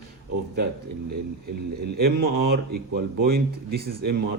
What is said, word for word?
of that ال ال ال M R equal point. This is M R